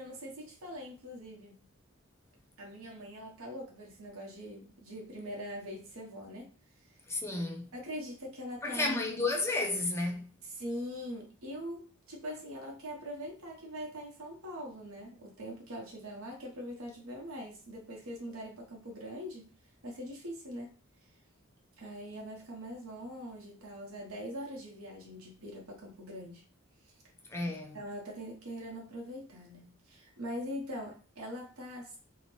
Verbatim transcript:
Eu não sei se te falei, inclusive. A minha mãe, ela tá louca por esse negócio de, de primeira vez de ser vó, né? Sim. Acredita que ela tá... Porque é mãe duas vezes, né? Sim. E o, tipo assim, ela quer aproveitar que vai estar em São Paulo, né? O tempo que ela tiver lá, quer aproveitar de ver mais. Depois que eles mudarem pra Campo Grande, vai ser difícil, né? Aí ela vai ficar mais longe e tal. É dez horas de viagem de Pira pra Campo Grande. É. Então ela tá querendo aproveitar, né? Mas então, ela tá